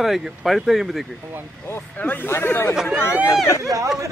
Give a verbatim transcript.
പഴുത്ത് കഴിയുമ്പോഴത്തേക്ക്